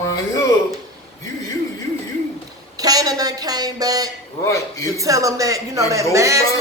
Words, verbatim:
You, you, you, you. Kanan done came back. Right. To tell them that, you know, that last